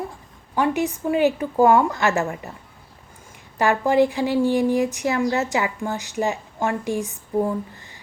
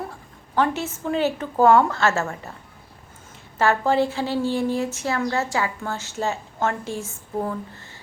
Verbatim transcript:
One টিস্পুনের একটু কম আদা বাটা। তারপর এখানে নিয়ে নিয়েছি আমরা চাট মশলা ওয়ান টিস্পুন,